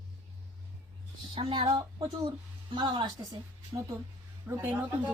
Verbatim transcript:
সামনে আরো প্রচুর মালামাল আসতেছে নতুন রূপে নতুন